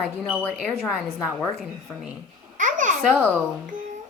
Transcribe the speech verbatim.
Like, you know what? Air drying is not working for me. So